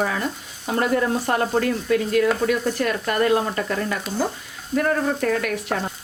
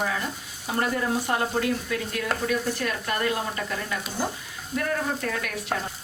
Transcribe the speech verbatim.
ാണ് നമ്മൾ ഗരം മസാലപ്പൊടിയും പെരിഞ്ജീരകപ്പൊടിയും ഒക്കെ ചേർക്കാതെയുള്ള മുട്ടക്കറി ഉണ്ടാക്കുമ്പോൾ ഇതിനൊരു പ്രത്യേക ടേസ്റ്റാണ്.